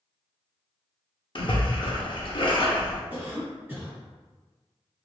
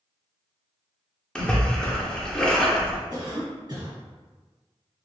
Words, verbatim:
(no speech)